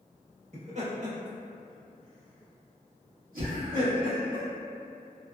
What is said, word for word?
(no speech)